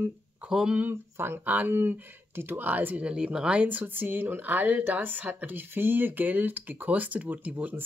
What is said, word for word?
komm, fang an, die Duals in dein Leben reinzuziehen. Und all das hat natürlich viel Geld gekostet, die wurden